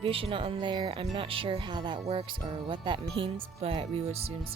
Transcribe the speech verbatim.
distribution on there. I'm not sure how that works or what that means, but we will soon see.